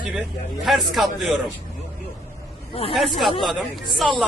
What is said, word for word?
gibi ters katlıyorum. Ters katladım. Salla.